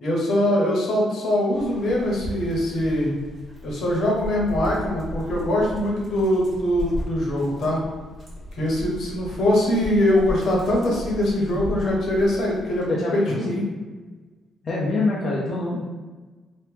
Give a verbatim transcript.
Eu só, eu só, só uso mesmo esse, esse... Eu só jogo mesmo Icon porque eu gosto muito do, do, do jogo, tá? Porque se, se não fosse eu gostar tanto assim desse jogo, eu já teria saído, porque ele é competitivo. É mesmo, cara? Então não.